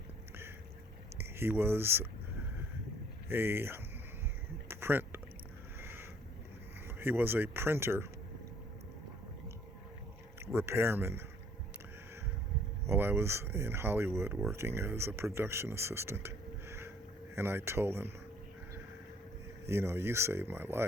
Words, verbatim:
He was a print he was a printer repairman while I was in Hollywood working as a production assistant. And I told him, you know, you saved my life.